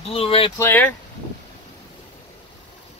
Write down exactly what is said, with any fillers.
Blu-ray player.